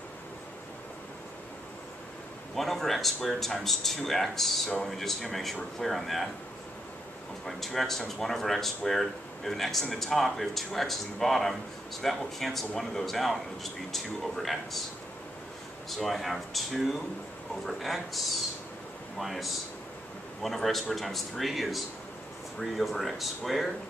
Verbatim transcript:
one over x squared times two x, so let me just you know, make sure we're clear on that. Multiplying two x times one over x squared. We have an x in the top, we have two x's in the bottom, so that will cancel one of those out, and it'll just be two over x. So I have two over x minus one over x squared times three is three over x squared.